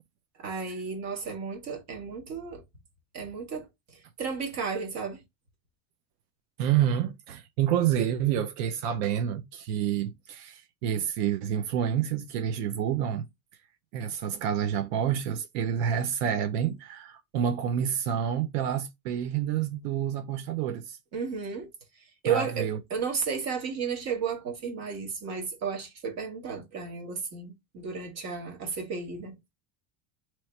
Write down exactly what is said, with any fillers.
Aí, nossa, é muito, é muito, é muita trambicagem, sabe? Uhum. Inclusive, eu fiquei sabendo que esses influencers que eles divulgam, essas casas de apostas, eles recebem uma comissão pelas perdas dos apostadores, Uhum. Eu, para eu, ver o... eu não sei se a Virgínia chegou a confirmar isso, mas eu acho que foi perguntado pra ela, assim, durante a, a C P I, né?